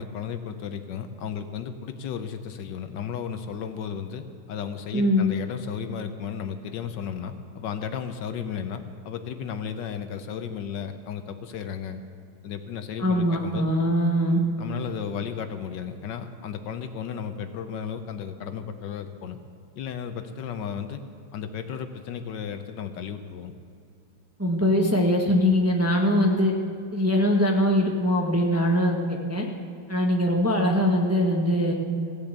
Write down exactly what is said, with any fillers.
குழந்தைய பொறுத்தவரைக்கும், அவங்களுக்கு வந்து புடிச்ச ஒரு விஷயத்த செய்யணும். நம்மளும் ஒண்ணு சொல்லும்போது வந்து, அது அவங்க செய்யறதுக்கு அந்த ம். இடம் சௌரியமா இருக்குமான்னு நம்மளுக்கு தெரியாம சொன்னோம்னா, அப்ப அந்த இடம் அவங்களுக்கு சௌரியம் இல்லைன்னா, அப்ப திருப்பி நம்மளே தான் எனக்கு அது சௌரியம் இல்ல. அவங்க தப்பு செய்றாங்க. அத எப்படி நான் சரி பண்றதுன்னு ஆமா. ஆ. கேட்கும்போது, நம்மளால அத வழிகாட்ட முடியாது. ஏன்னா, அந்த குழந்தைக்கு ஒண்ணு நம்ம பெற்றோர் மேல அளவுக்கு அந்த கடமைப்பட்டவரா இருக்கணும். இல்ல பட்சத்தில நம்ம வந்து அந்த பெற்றோர பிரச்சனைக்குள்ள இடத்துக்கு நம்ம தள்ளி விட்டுருவோம். ரொம்பவே சரியா சொன்னீங்கங்க. நானும் வந்து இது ஏனோ தானோ இருக்குமோ அப்படின்னு நானும் கேட்டேன். ஆனா நீங்க ரொம்ப அழகா வந்து அது வந்து